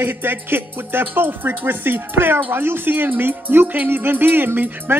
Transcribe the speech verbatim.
Hit that kick with that full frequency. Play around, you seeing me, you can't even be in me. Man,